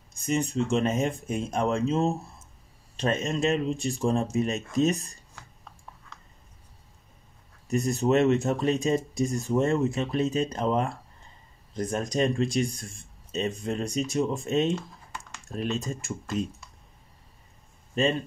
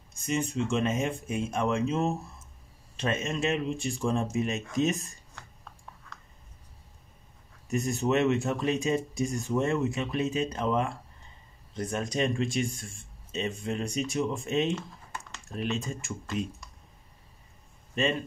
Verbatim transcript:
since we're gonna have a our new triangle, which is gonna be like this. This is where we calculated this is where we calculated our resultant, which is a velocity of A related to B. Then